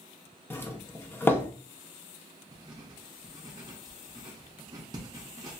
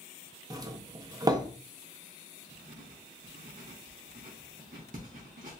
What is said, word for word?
(no speech)